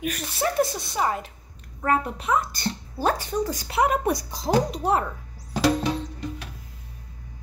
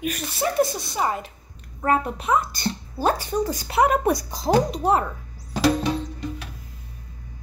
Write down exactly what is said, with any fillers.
You should set this aside. Grab a pot. Let's fill this pot up with cold water.